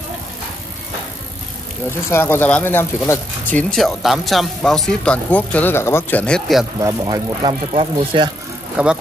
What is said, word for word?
Chiếc xe có giá bán bên em chỉ có là chín triệu tám trăm, bao ship toàn quốc cho tất cả các bác chuyển hết tiền và bảo hành một năm cho các bác mua xe. Các bác